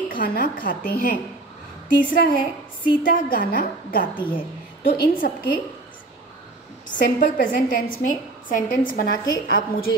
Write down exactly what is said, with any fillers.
खाना खाते हैं। तीसरा है सीता गाना गाती है। तो इन सबके सिंपल प्रेजेंट टेंस में सेंटेंस बना के आप मुझे